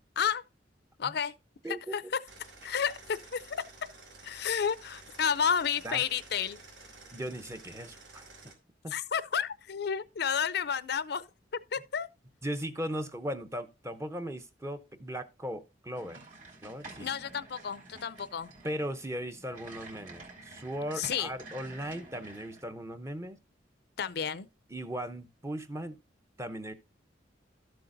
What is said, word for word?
啊，OK，jamás vi Da, Fairy Tail. yo ni sé qué es eso. Los dos le mandamos. Yo sí conozco, bueno, tam- tampoco me he visto Black Co- Clover. Clover, No, sí. yo tampoco, yo tampoco. Pero sí he visto algunos memes. Sword Sí, Art Online también he visto algunos memes. también. Y One Punch Man también he...